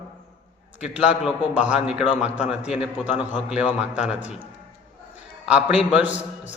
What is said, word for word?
કેટલાક લોકો બહાર નીકળવા માગતા નથી અને પોતાનો હક લેવા માગતા નથી. આપણી બસ